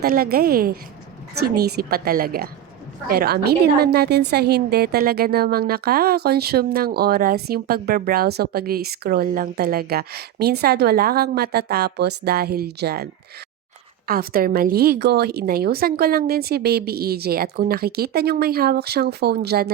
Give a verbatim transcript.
Talaga, eh, sinisi pa talaga. Pero Okey aminin lang. man natin sa hindi, talaga namang nakaka-consume ng oras yung pagba-browse o pag-i-scroll lang talaga. Minsan wala kang matatapos dahil diyan. After maligo, inayusan ko lang din si Baby E J at kung nakikita niyong may hawak siyang phone diyan